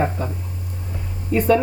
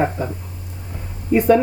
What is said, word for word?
ಆಗ್ತದೆ. ಈ ಸನ್ನಿ